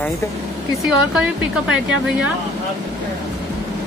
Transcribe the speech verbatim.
किसी और का भी पिकअप है क्या भैया?